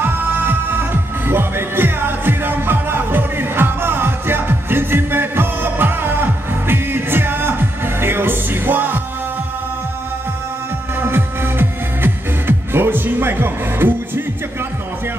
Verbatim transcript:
无钱莫讲，有钱则加大声。